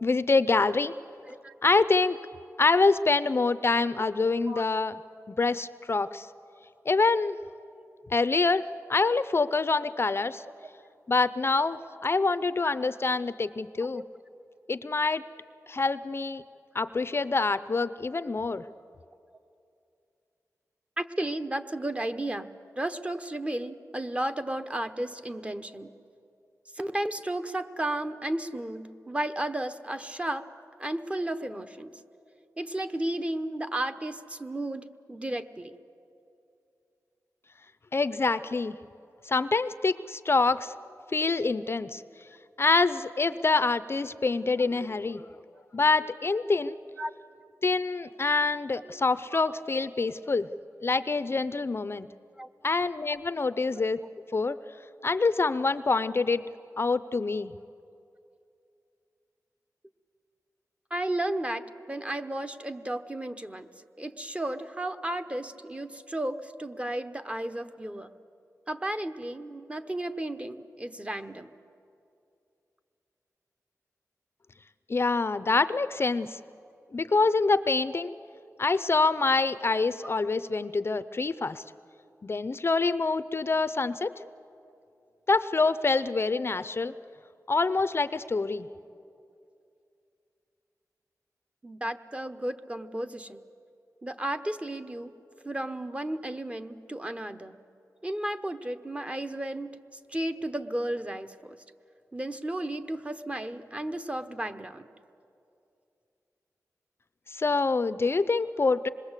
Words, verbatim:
Visit a gallery? I think I will spend more time observing the brushstrokes. Even earlier, I only focused on the colors, but now I wanted to understand the technique too. It might help me appreciate the artwork even more. Actually, that's a good idea. Brushstrokes reveal a lot about artist's intention. Sometimes strokes are calm and smooth, while others are sharp and full of emotions. It's like reading the artist's mood directly. Exactly. Sometimes thick strokes feel intense, as if the artist painted in a hurry. But in thin, thin and soft strokes feel peaceful, like a gentle moment. I had never noticed this before until someone pointed it out to me. I learned that when I watched a documentary once. It showed how artists use strokes to guide the eyes of viewer. Apparently, nothing in a painting is random. Yeah, that makes sense. Because in the painting, I saw my eyes always went to the tree first, then slowly moved to the sunset. The flow felt very natural, almost like a story. That's a good composition. The artist lead you from one element to another. In my portrait, my eyes went straight to the girl's eyes first, then slowly to her smile and the soft background. So, do you think portraits